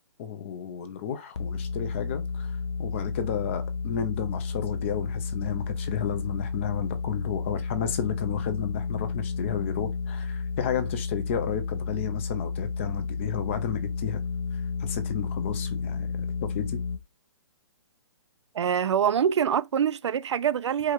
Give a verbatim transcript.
ونروح ونشتري حاجة، وبعد كده نندم على الشروة دي، أو نحس إن هي ما كانتش ليها لازمة إن إحنا نعمل ده كله، أو الحماس اللي كان واخدنا إن إحنا نروح نشتريها بيروح. في حاجة أنت اشتريتيها قريب كانت غالية مثلا، أو تعبتي على ما تجيبيها، وبعد ما جبتيها حسيتي إنه خلاص يعني طفيتي؟ آه هو ممكن اه تكون اشتريت حاجات غالية،